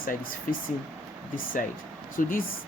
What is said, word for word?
side is facing this side. So this